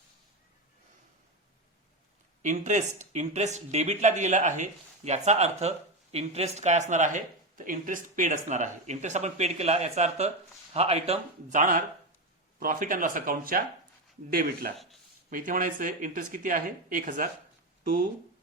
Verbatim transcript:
Interest interest डेबिटला दिलेला आहे, याचा अर्थ इंटरेस्ट काय असणार आहे, तर इंटरेस्ट पेड असणार आहे. इंटरेस्ट आपण पेड केला याचा अर्थ हा आयटम जाणार प्रॉफिट अँड लॉस अकाउंटच्या डेबिटला. मग इथे म्हणायचं इंटरेस्ट किती आहे, एक हजार टू